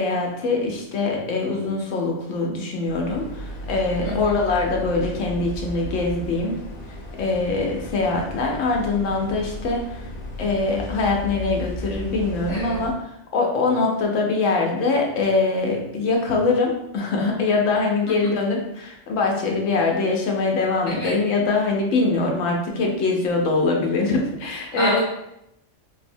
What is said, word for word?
Seyahati işte e, uzun soluklu düşünüyorum. E, oralarda böyle kendi içimde gezdiğim e, seyahatler. Ardından da işte e, hayat nereye götürür bilmiyorum ama o, o noktada bir yerde e, ya kalırım ya da hani geri dönüp bahçeli bir yerde yaşamaya devam ederim ya da hani bilmiyorum artık hep geziyor da olabilirim. E,